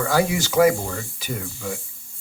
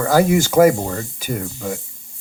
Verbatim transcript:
I use clay board too, but